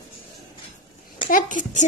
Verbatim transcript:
That's